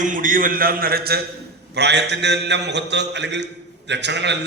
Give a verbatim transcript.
മുടിയുമെല്ലാം നരച്ച് പ്രായത്തിൻ്റെ എല്ലാം മുഖത്ത് അല്ലെങ്കിൽ ലക്ഷണങ്ങളെല്ലാം